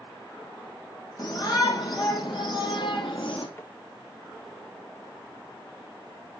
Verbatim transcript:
(no speech)